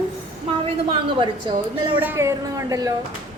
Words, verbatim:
മാവിന്ന് മാങ്ങ പറിച്ചോ? ഇന്നലെ ഇവിടെ കയറുന്ന കണ്ടല്ലോ.